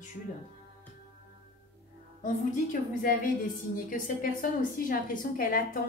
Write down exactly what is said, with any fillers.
On vous dit que vous avez des signes et que cette personne aussi, j'ai l'impression qu'elle attend